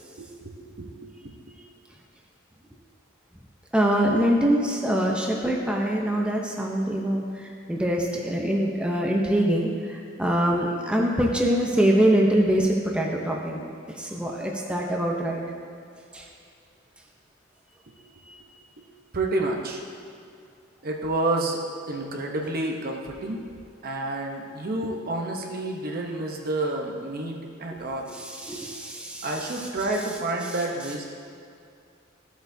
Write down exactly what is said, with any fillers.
Uh, lentils, uh, shepherd pie. Now that sound, you know, interest, uh, in, uh, intriguing. Um, I'm picturing a savory lentil base with potato topping. It's wha- it's that about right. Pretty much. It was incredibly comforting, and you honestly didn't miss the meat at all. I should try to find that recipe.